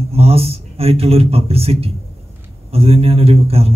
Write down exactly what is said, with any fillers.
Mass ആയിട്ടുള്ള ഒരു publicity അത് തന്നെയാണ് ഒരു കാരണം.